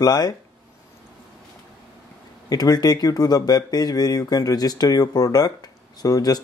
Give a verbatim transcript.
apply. It will take you to the web page where you can register your product. So just